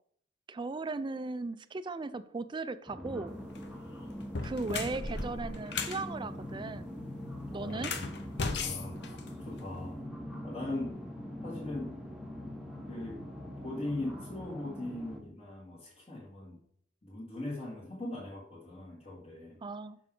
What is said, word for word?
겨울에는 스키장에서 보드를 타고 그 외의 계절에는 수영을 하거든. 너는? 좋다. 아, 나는 사실은 그 보딩, 스노우보딩이나 뭐 스키나 이런 건 눈, 눈에서 하는 건 한 번도 안 해봤거든, 겨울에. 아,